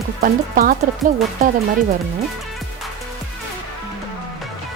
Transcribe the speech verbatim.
வந்து பாத்திரத்தில் ஒட்டாத மாதிரி வரணும்.